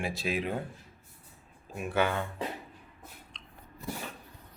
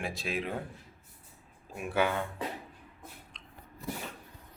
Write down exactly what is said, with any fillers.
చేయరు. ఇంకా